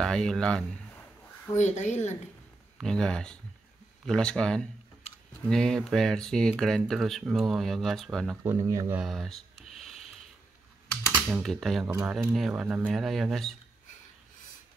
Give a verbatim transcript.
Thailand. Oh ya, Thailand. Nih guys, jelas kan? Ini versi Grand Turismo ya guys, warna kuning ya guys. Yang kita yang kemarin nih warna merah ya guys.